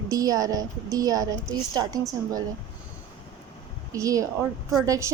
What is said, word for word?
D आ रहा है, D आ रहा है, तो ये स्टार्टिंग सिंबल है ये। और प्रोडक्शन